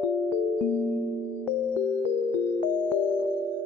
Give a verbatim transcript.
(no speech)